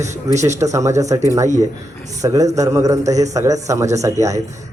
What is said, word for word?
विशिष्ट समाजासाठी नाही आहे. सगळेच धर्मग्रंथ हे सगळ्याच समाजासाठी आहेत.